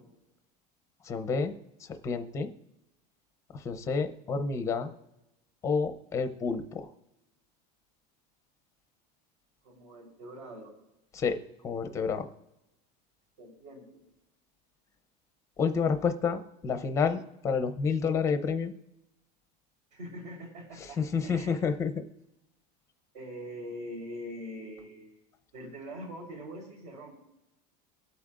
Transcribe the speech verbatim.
Opción B, serpiente. Opción C, hormiga. O el pulpo. Como vertebrado. Sí, como vertebrado. Serpiente. Última respuesta, la final para los mil dólares de premio. eh, vertebrado tiene hueso y se rompe.